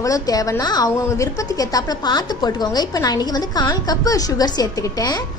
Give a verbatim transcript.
எவ்வளவு தேவைன்னா அவங்கவுங்க விருப்பத்துக்கு ஏத்தாப்புல பார்த்து போட்டுக்கோங்க. இப்போ நான் இன்னைக்கு வந்து கால் கப்பு சுகர் சேர்த்துக்கிட்டேன்.